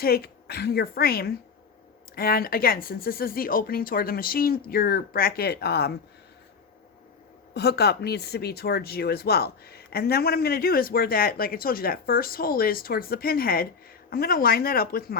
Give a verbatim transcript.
take your frame, and again, since this is the opening toward the machine, your bracket um, hookup needs to be towards you as well. And then what I'm going to do is where that, like I told you, that first hole is towards the pin head, I'm going to line that up with my